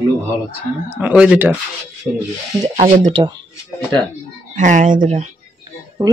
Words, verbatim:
এগুলো ভালো লাগছে না ওই দুটো আগের দুটো এটা হ্যাঁ এই দুটো